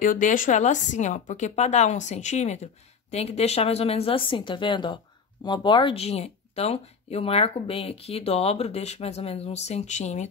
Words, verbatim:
eu deixo ela assim, ó, porque pra dar um centímetro, tem que deixar mais ou menos assim, tá vendo, ó? Uma bordinha. Então, eu marco bem aqui, dobro, deixo mais ou menos um centímetro.